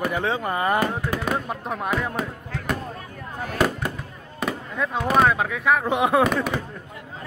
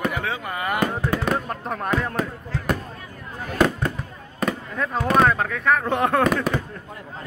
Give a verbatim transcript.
Nhà nước mà. Ừ, từ nhà nước bật thoải mái đi em ơi. Hết pháo hoa bật cái khác rồi.